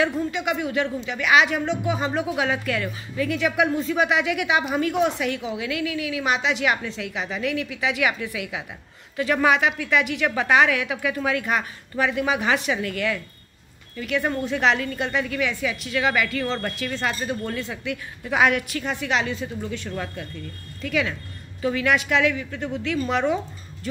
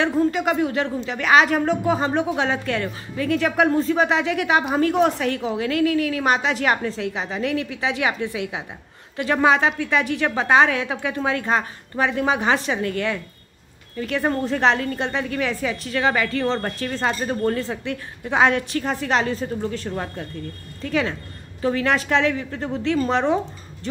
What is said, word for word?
इधर घूमते हो कभी उधर घूमते हो। अभी आज हम लोग को हम लोग को गलत कह रहे हो, लेकिन जब कल मुसीबत आ जाएगी तो आप हम ही को सही कहोगे। नहीं नहीं नहीं नहीं माता जी आपने सही कहा था, नहीं नहीं पिताजी आपने सही कहा था। तो जब माता पिताजी जब बता रहे हैं तब क्या तुम्हारी घा तुम्हारे दिमाग घास चरने गया है? अभी कैसे मुंह से गाली निकलता है, लेकिन मैं ऐसी अच्छी जगह बैठी हूँ और बच्चे भी साथ में तो बोल नहीं सकती, तो आज अच्छी खासी गालियों से तुम लोग की शुरुआत करती थी, ठीक है ना। तो विनाश काले विपरीत बुद्धि मरो।